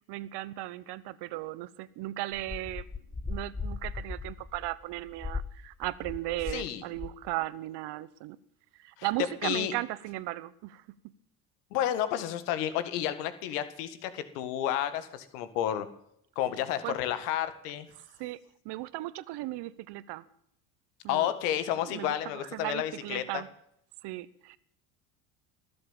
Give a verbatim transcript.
Me encanta, me encanta, pero no sé, nunca le, no- nunca he tenido tiempo para ponerme a, a aprender, a Sí, dibujar ni nada de eso, ¿no? La te- música me encanta, y sin embargo. bueno, pues eso está bien. Oye, ¿y alguna actividad física que tú hagas, así como por, como ya sabes, por Pues relajarte? sí, me gusta mucho coger mi bicicleta. Mm, Ok, somos Me iguales, gusta me gusta coger la también la bicicleta. bicicleta. Sí.